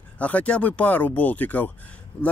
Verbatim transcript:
а хотя бы пару болтиков